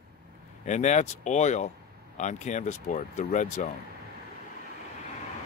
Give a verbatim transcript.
And that's oil on canvas board, the red zone.